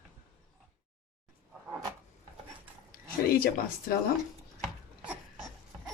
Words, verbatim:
Şöyle iyice bastıralım.